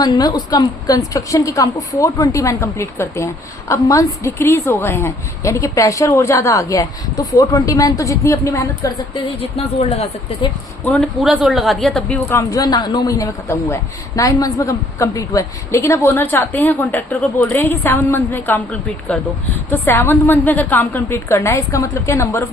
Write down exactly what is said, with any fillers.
में उस कंस्ट्रक्शन के काम को फोर ट्वेंटी मैन कंप्लीट करते हैं। अब मंथ्स डिक्रीज हो गए हैं, यानी कि प्रेशर और ज्यादा आ गया है। तो फोर ट्वेंटी मैन तो जितनी अपनी मेहनत कर सकते थे, जितना जोर लगा सकते थे, उन्होंने पूरा जोर लगा दिया, तब भी वो काम जो है नौ महीने में खत्म हुआ है, नाइन मंथ्स में कंप्लीट हुआ है। लेकिन अब ओनर चाहते हैं, कॉन्ट्रैक्टर को बोल रहे हैं कि सेवन मंथ में काम कंप्लीट कर दो। तो सेवन मंथ में अगर काम कंप्लीट करना है, इसका मतलब क्या, नंबर ऑफ